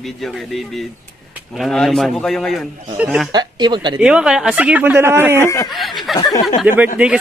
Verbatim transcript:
video kayo, David. Alis po kayo ngayon. Ha? Iwan ka dito. Iwan ka. Ah, sige, punta lang kami. The birthday kasi.